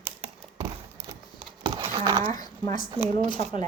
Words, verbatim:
ดาร์กมัสเมโล่ช็อกโกแล